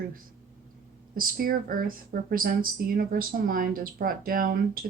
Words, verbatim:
truth. The sphere of earth represents the universal mind as brought down to